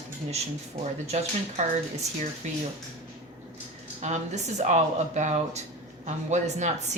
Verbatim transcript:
recognition for. The Judgment card is here for you. Um, this is all about um, what is not seen.